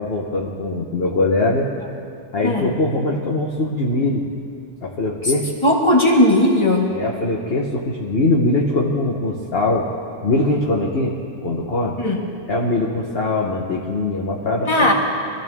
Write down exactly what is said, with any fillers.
voltando com o meu colega. Aí ele falou, Hum. pô, vamos ali tomar um suco de milho. Aí eu falei, o quê? Suco de milho? É, eu falei, o quê? Suco de milho? Milho a gente come com, com sal. O milho que a gente come aqui, quando come, Hum. é o milho com sal, manteiguinha, uma parada assim. Ah,